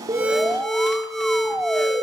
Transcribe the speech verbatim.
(no speech)